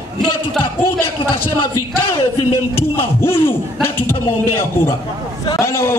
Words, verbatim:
ndio tutakuja tutasema vikao vimemtuma huyu na tutamwombea kura. Ana